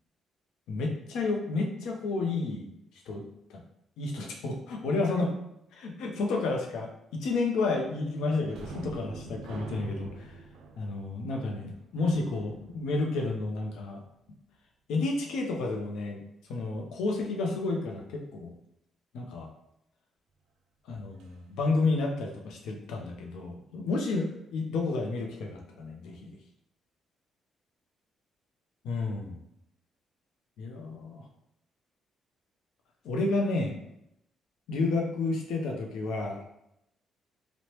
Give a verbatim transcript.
めっちゃよめっちゃこういい人だいい人と俺はその外からしかいちねんごは言いましたけど外からしか見てないけどあのなんかねもしこうメルケルのなんか エヌエイチケー とかでもねその功績がすごいから結構なんかあの番組になったりとかしてたんだけどもしどこかで見る機会があったらねぜひぜひうんいや俺がね留学してた時は